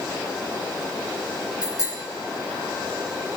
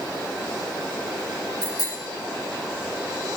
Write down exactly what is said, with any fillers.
(no speech)